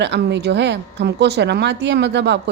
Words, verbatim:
अम्मी जो है हमको शर्म आती है, मतलब आपको